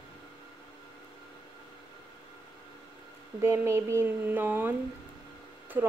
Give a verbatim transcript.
There may be non-thrombogenic